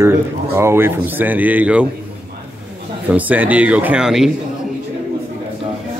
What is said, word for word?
All the way from San Diego, from San Diego County.